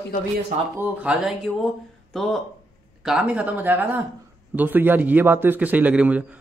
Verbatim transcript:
कि कभी ये सांप को खा जाएंगे वो तो काम ही खत्म हो जाएगा ना। दोस्तों यार ये बात तो इसकी सही लग रही है मुझे।